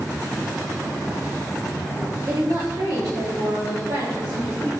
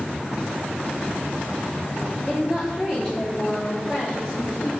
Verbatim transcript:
It's not great when you're with friends.